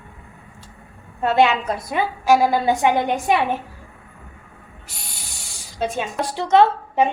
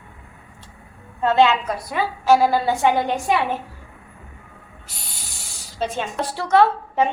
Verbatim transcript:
હવે આમ કરશે, એમાં મસાલો લેશે અને પછી આમ વસ્તુ કહું